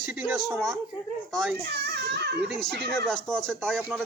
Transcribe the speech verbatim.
সিটিংয়ের সময়, তাই মিটিং সিটিংয়ে ব্যস্ত আছে, তাই আপনারা